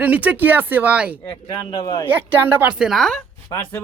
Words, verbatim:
নিচে কি আছে ভাই? একটা আন্ডা ভাই। একটা আন্ডা পারছে না? পারছে